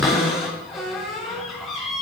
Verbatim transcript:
(no speech)